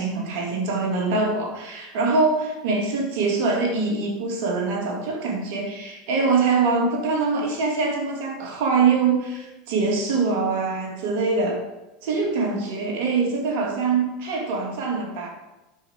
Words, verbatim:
很开心，终于轮到我。然后每次结束了就依依不舍的那种，就感觉，哎，我才玩不到那么一下下，这么加快又结束了啊之类的，所以就感觉，哎，这个好像太短暂了吧。